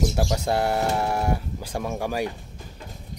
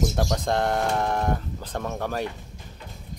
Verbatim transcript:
punta pa sa masamang kamay.